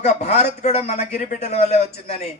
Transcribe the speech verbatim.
ఒక భారత్ కూడా మన గిరిబిడ్డల వల్లే వచ్చిందని